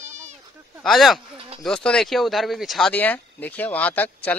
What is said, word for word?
आ जाओ दोस्तों, देखिए उधर भी बिछा दिए हैं, देखिए वहां तक चल